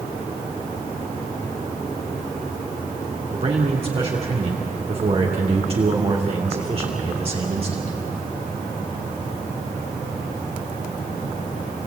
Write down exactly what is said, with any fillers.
The brain needs special training before it can do two or more things efficiently at the same instant.